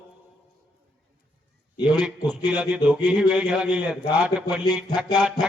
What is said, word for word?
एवढी कुस्तीला ती दोघेही वेळ घ्यायला गेल्यात. गाठ पडली, ठका ठक